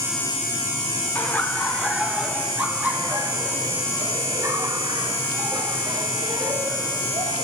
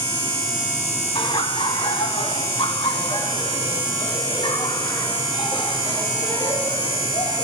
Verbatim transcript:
(no speech)